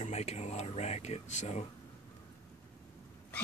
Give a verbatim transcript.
They're making a lot of racket, so